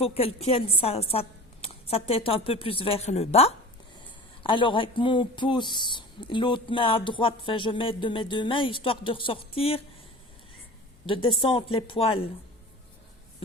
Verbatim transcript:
faut qu'elle tienne sa, sa, sa tête un peu plus vers le bas. Alors avec mon pouce, l'autre main à droite, enfin, je mets de mes deux mains, histoire de ressortir, de descendre les poils